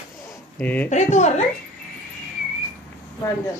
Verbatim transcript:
Eh. Prito nga rin? Mandiyan.